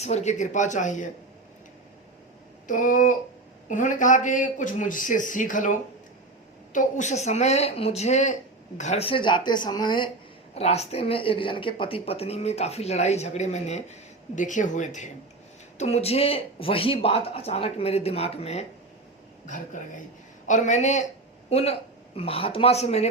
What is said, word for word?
ईश्वर की कृपा चाहिए। तो उन्होंने कहा कि कुछ मुझसे सीख लो। तो उस समय मुझे घर से जाते समय रास्ते में एक जन के पति पत्नी में काफ़ी लड़ाई झगड़े मैंने देखे हुए थे। तो मुझे वही बात अचानक मेरे दिमाग में घर कर गई और मैंने उन महात्मा से मैंने